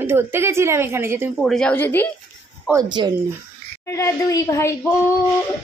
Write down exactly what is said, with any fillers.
ধরতে গেছিলাম এখানে যে তুমি পড়ে যাও যদি, ওর জন্য। দুই ভাই বোন